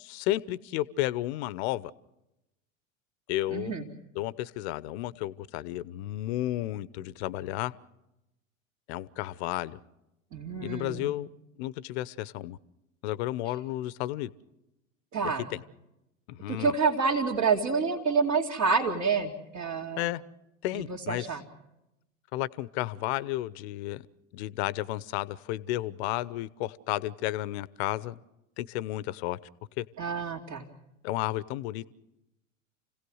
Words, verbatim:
Sempre que eu pego uma nova eu Uhum. dou uma pesquisada. Uma que eu gostaria muito de trabalhar é um carvalho. E no Hum. Brasil nunca tive acesso a uma, mas agora eu moro nos Estados Unidos. E aqui Tá. tem. Porque o Uhum. carvalho no Brasil ele é ele é mais raro, né, ah, É, de tem, você mas achar. falar que um carvalho de de idade avançada foi derrubado e cortado e entregue na minha casa, tem que ser muita sorte, porque Ah, tá. é uma árvore tão bonita.